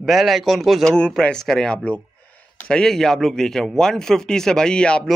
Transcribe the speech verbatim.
Bell icon को ज़रूर press करें आप लोग। सही है, ये आप लोग देखें एक सौ पचास से भाई ये आप लोग